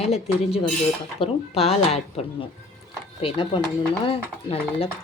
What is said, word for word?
மேலே திரிஞ்சு வந்ததுக்கப்புறம் பால் ஆட் பண்ணணும். இப்போ என்ன பண்ணணும்னா நல்லா